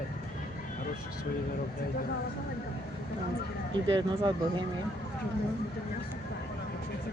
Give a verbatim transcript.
Хороший свой народ найдет. Идет назад Богемия.